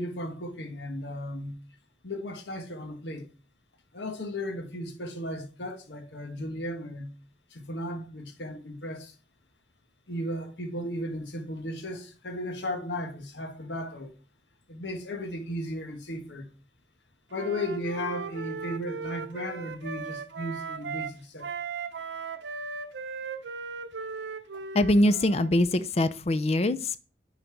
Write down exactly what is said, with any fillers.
uniform cooking and um, look much nicer on a plate. I also learned a few specialized cuts like uh, julienne or chiffonade, which can impress even people even in simple dishes. Having a sharp knife is half the battle. It makes everything easier and safer. By the way, do you have a favorite knife brand or do you just use a basic set? I've been using a basic set for years.